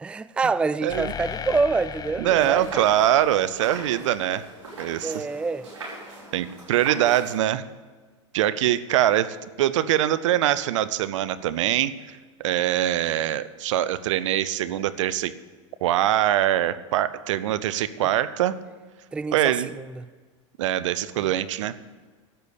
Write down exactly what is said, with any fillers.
Ah, mas a gente vai ficar de boa, entendeu? Não, claro, essa é a vida, né? Isso. É. Tem prioridades, né? Pior que, cara, eu tô querendo treinar esse final de semana também. É, só, eu treinei segunda, terça e quarta. Quarta segunda, terça e quarta. Treinei só segunda. É, daí você ficou doente, né?